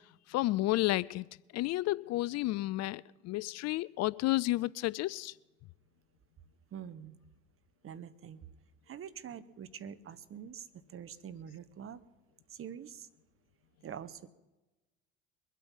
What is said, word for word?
For more like it, any other cozy ma- mystery authors you would suggest? Hmm, let me think. Have you tried Richard Osman's The Thursday Murder Club series? They're also